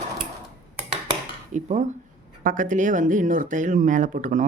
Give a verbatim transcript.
இப்போது பக்கத்துலேயே வந்து இன்னொரு தையல் மேலே போட்டுக்கணும்.